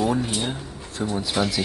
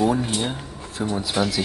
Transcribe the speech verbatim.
Wohnen hier fünfundzwanzig